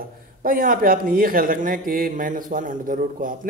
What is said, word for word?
भाई यहाँ पे आपने ये ख्याल रखना है कि minus one under the root को आपने